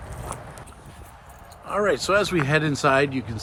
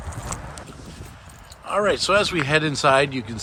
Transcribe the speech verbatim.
All right, so as we head inside, you can